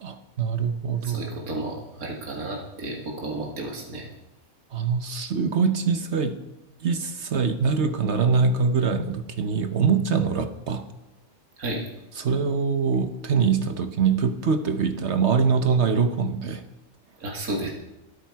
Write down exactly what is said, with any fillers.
あ、なるほど。そういうこともあるかなって僕は思ってますね。あの、すごい小さい、いっさいなるかならないかぐらいの時に、おもちゃのラッパ、はい。それを手にした時にプップーって吹いたら周りの大人が喜んで、あ、そうです。